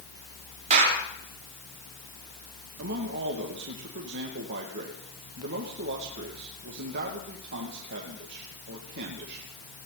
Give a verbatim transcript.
Among all those who took example by Drake, the most illustrious was undoubtedly Thomas Cavendish, or Candish,